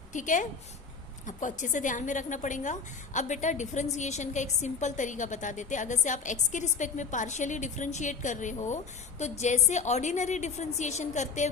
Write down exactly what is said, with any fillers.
ठीक है, आपको अच्छे से ध्यान में रखना पड़ेगा। अब बेटा डिफरेंशिएशन का एक सिंपल तरीका बता देते हैं। अगर से आप x के रिस्पेक्ट में पार्शियली डिफरेंशिएट कर रहे हो तो जैसे ऑर्डिनरी डिफरेंशिएशन करते हैं